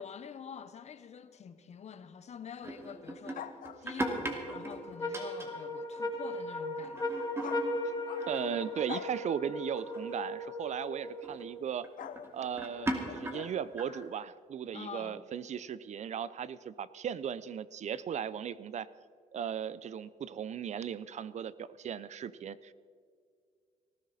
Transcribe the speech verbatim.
王力宏好像一直就挺平稳的，好像没有一个比如说低谷，然后可能又有突破的那种感觉。呃，对，一开始我跟你也有同感，是后来我也是看了一个呃就是音乐博主吧录的一个分析视频，哦、然后他就是把片段性的截出来王力宏在呃这种不同年龄唱歌的表现的视频。